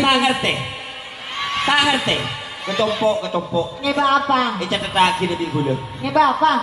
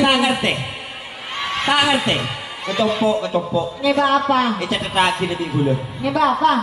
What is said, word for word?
Tangerti. Tangerti. Ketopok, ketopok. Ngeba apa? Ica tetaki lebih gula. Ngeba apa?